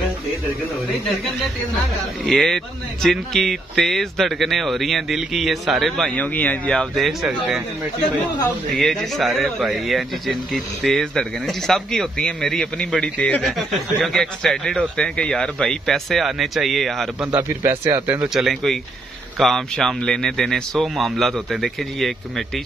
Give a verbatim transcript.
ये जिनकी तेज धड़कनें हो रही हैं दिल की, ये सारे भाइयों की हैं जी, आप देख सकते हैं। ये जी सारे भाई हैं जी जिनकी तेज धड़कनें जी सबकी होती हैं, मेरी अपनी बड़ी तेज है क्योंकि एक्साइटेड होते हैं कि यार भाई पैसे आने चाहिए, हर बंदा फिर पैसे आते हैं तो चलें कोई काम शाम लेने देने, सौ मामला होते हैं। देखिए जी ये एक कमेटी